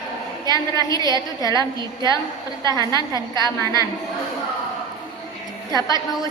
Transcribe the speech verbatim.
Yang terakhir yaitu dalam bidang pertahanan dan keamanan. Dapat mewujudkan